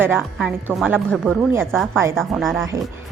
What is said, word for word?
करा आणि तुम्हाला भरभरून याचा फायदा होणार आहे.